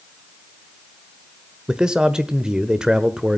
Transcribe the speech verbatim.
With this object in view, they traveled towards